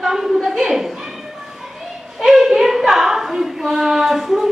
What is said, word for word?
আমি দুটাকে এই গেমটা আমি শুরু